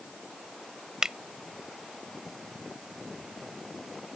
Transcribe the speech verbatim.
(no speech)